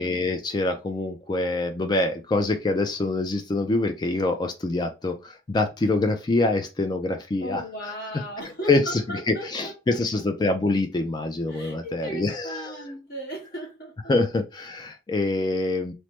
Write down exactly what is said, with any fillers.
E c'era comunque, vabbè, cose che adesso non esistono più perché io ho studiato dattilografia e stenografia. Oh wow! Penso che queste son state abolite immagino come materie. Interessante. Ehm